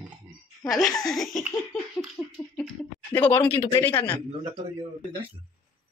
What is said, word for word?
ভালো দেখো গরম কিন্তু প্লেটেই থাক না।